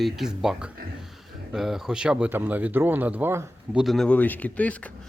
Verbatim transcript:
якийсь бак. Хоча б там на відро, на два, буде невеличкий тиск,